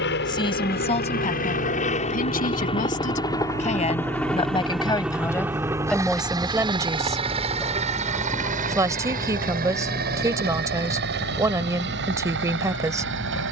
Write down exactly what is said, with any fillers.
Season with salt and pepper, pinch each of mustard, cayenne, nutmeg and curry powder, and moisten with lemon juice. Slice two cucumbers, two tomatoes, one onion and two green peppers.